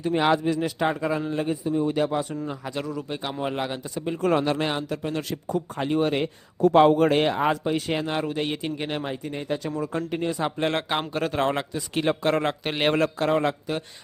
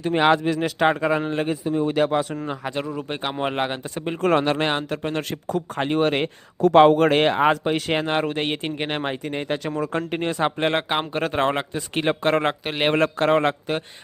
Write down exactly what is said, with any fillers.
तुम्ही आज business start करा आणि लगेच तुम्ही उद्यापासून हजारो रुपये कमवायला लागा, तसं बिलकुल होणार नाही. एंटरप्रेन्योरशिप खूप खालीवर आहे, खूप अवघड आहे. आज पैसे येणार, उद्या येतील की नाही माहिती नाही. त्याच्यामुळे कंटिन्युअस आपल्याला काम करत राहावं लागतं, स्किल अप करावं लागतं, लेवल अप करावं लागतं